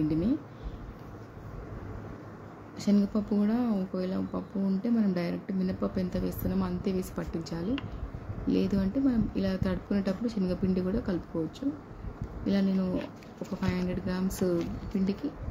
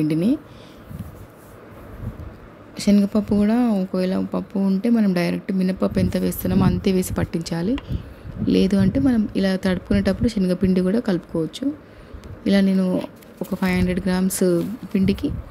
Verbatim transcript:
వీటిని శనగపప్పు కూడా ఒకవేళ పప్పు ఉంటే మనం డైరెక్ట్ మినపప్పు ఎంత వేస్తున్నామో అంతే వేసి పట్టించాలి. లేదు అంటే మనం ఇలా తడుపుకునేటప్పుడు శనగపిండి కూడా కలుపుకోవచ్చు. ఇలా నేను ఒక ఫైవ్ హండ్రెడ్ గ్రామ్స్ పిండికి